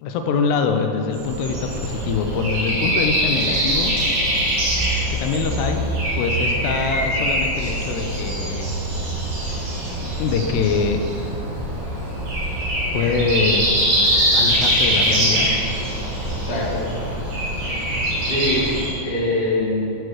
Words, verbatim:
Eso por un lado, desde el punto de vista positivo. Por desde el punto de vista negativo, que también los hay, pues está solamente el hecho de que, de que puede alejarse de la realidad. Exacto. Sí.